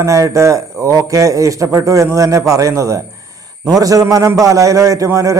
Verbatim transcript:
ായിട്ട് okay ഇഷ്ടപ്പെട്ടു എന്ന് തന്നെ പറയുന്നത്. നൂറ് ശതമാനം പാലായിലോ ഏറ്റുമാനൂർ